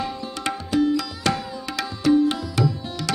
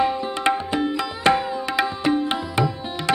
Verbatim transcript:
(no speech)